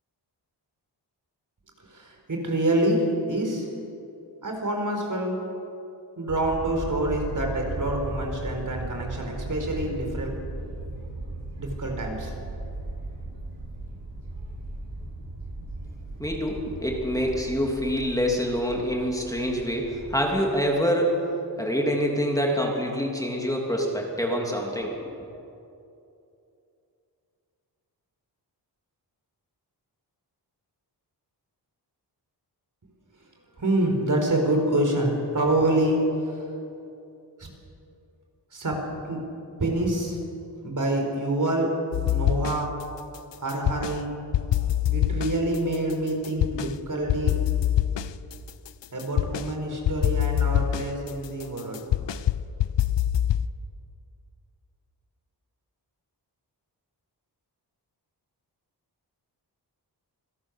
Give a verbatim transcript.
It really is. I found myself drawn to stories that explore human strength and connection, especially in different difficult times. Me too. It makes you feel less alone in strange way. Have you ever read anything that completely changed your perspective on something? Hmm, that's a good question. Probably Sapiens by Yuval Noah Harari. It really made me think difficultly about human history and our place in the world.